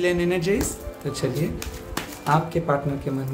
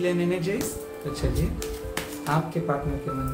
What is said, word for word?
लेने जाइए। तो चलिए आपके पार्टनर के मन